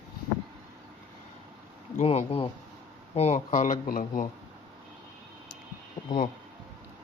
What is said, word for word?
ঘুমাও ঘুমাও ঘুমাও, খাওয়া লাগবে না, ঘুমাও ঘুমাও।